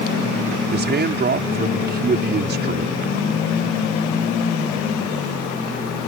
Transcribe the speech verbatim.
His hand dropped from the key of the instrument.